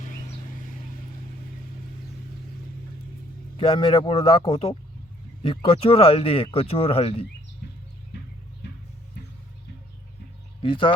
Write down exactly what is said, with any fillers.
Camera पुढे दाखवतो. ही कचूर हळदी आहे, कचूर हळदी. हिचा